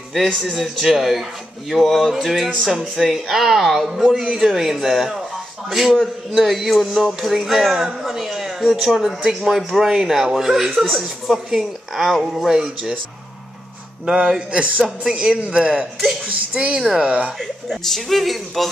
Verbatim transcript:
This is a joke. You are doing something. Ah, what are you doing in there? You are no, you are not putting hair. You're trying to dig my brain out one of these. This is fucking outrageous. No, there's something in there. Christina! Should we even bother?